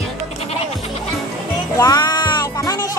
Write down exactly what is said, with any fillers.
Ya, sama nih.